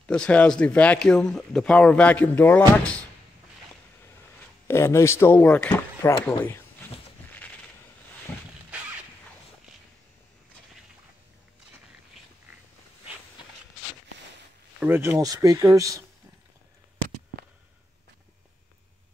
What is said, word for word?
This has the vacuum, the power vacuum door locks, and they still work properly. Original speakers.